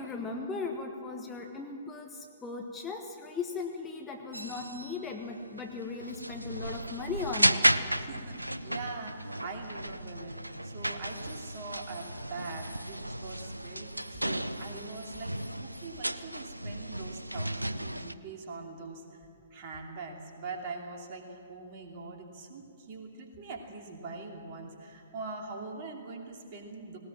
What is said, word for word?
Remember what was your impulse purchase recently that was not needed, but, but you really spent a lot of money on it? Yeah, I remember it. So I just saw a bag which was very cute. I was like, okay, why should I spend those thousand rupees on those handbags? But I was like, oh my god, it's so cute. Let me at least buy once. Uh, however, I'm going to spend the